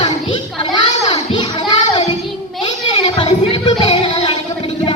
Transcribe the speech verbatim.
காந்தி, கலா காந்தி, அதாவது இம்மேற்கண்ட பல சிறப்பு பெயர்களால் அழைக்கப்படுகிறார்.